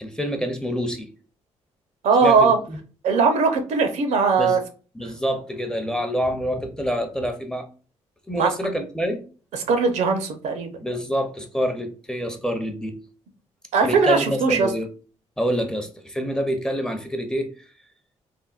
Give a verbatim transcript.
الفيلم كان اسمه لوسي. سمعت اه اه، اللي عمرو واكد طلع فيه مع بس بالظبط كده، اللي هو اللي هو عمرو واكد طلع طلع فيه مع مع الممثله سك... كانت اسمها ايه؟ سكارليت جوهانسون تقريبا. بالظبط، سكارلت، هي سكارلت دي. انا الفيلم ده ما بيتكلم يا اسطى شفتوش يا اسطى. بي- اقول لك يا اسطى، الفيلم ده بيتكلم عن فكره ايه.